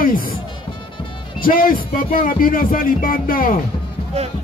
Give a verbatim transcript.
Joyce, Papa Abinasa Libanda.